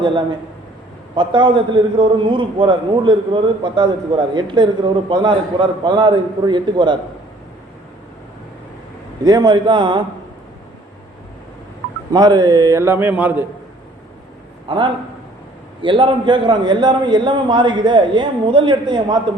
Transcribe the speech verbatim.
எல்லாமே பத்தாவது இடத்துல இருக்கிறவர் நூறுக்கு போகிறார், நூறில் இருக்கிறவர் பத்தாவது இடத்துக்கு வரார், எட்டில் இருக்கிறவர் பதினாறுக்கு போகிறார், பதினாறு இருக்கிறவர் எட்டுக்கு வரார். இதே மாதிரி தான் மாறு எல்லாமே மாறுது. ஆனால் எல்லாரும் கேட்குறாங்க, எல்லாருமே எல்லாமே மாறிக்குதே, ஏன் முதல் இடத்தை ஏன் மாற்ற